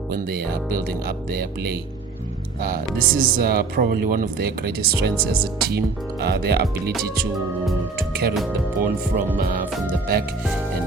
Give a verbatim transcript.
when they are building up their play. Uh, this is uh, probably one of their greatest strengths as a team, uh, their ability to to carry the ball from uh, from the back and